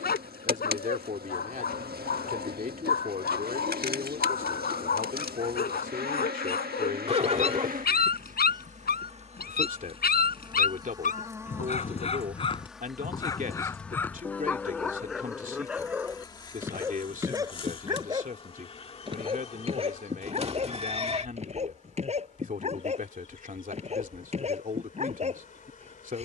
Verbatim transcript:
as may therefore be imagined, can be made to afford great material assistance in helping forward sailing ship during the footsteps. They were doubled, paused at the door, and Dante guessed that the two grave diggers had come to seek him. This idea was soon converted into certainty when he heard the noise they made putting down the hand gear. He thought it would be better to transact business with his old acquaintance, so